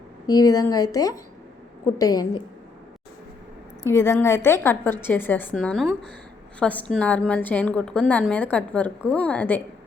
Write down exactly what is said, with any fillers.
ఈ విధంగా అయితే కుట్టేయండి. ఈ విధంగా అయితే కట్ వర్క్ చేసేస్తున్నాను. ఫస్ట్ నార్మల్ చైన్ కుట్టుకొని దాని మీద కట్ వర్క్ అదే